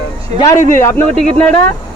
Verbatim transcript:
யார் இது? আপনার টিকিট না এটা?